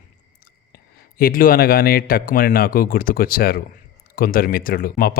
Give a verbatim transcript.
ఇల్లు అనగానే టక్కుమని నాకు గుర్తుకొచ్చారు కొందరు మిత్రులు. మా